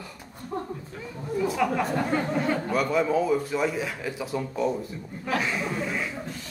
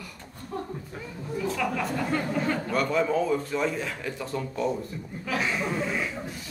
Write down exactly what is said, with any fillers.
Bah, vraiment, c'est vrai qu'elle ne te ressemble pas, c'est bon.